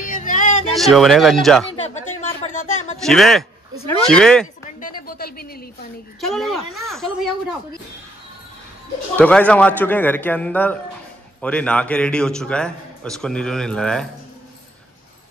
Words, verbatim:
शिवा बनेगा गंजा। शिवे शिवे ने बोतल भी नहीं ली पानी की। चलो चलो भैया उठाओ। तो गाइस हम आ चुके हैं घर के अंदर और ये नहा के रेडी हो चुका है, उसको नीरू ने लाया है।